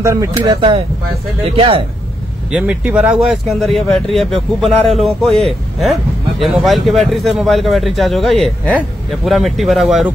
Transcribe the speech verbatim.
अंदर मिट्टी रहता है, ये क्या है? ये मिट्टी भरा हुआ है इसके अंदर, ये बैटरी है। बेवकूफ बना रहे लोगों को ये है। ये मोबाइल की बैटरी से मोबाइल का बैटरी चार्ज होगा ये है? ये पूरा मिट्टी भरा हुआ है।